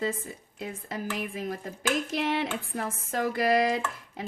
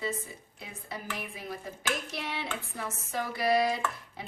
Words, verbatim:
This is amazing with the bacon. It smells so good, and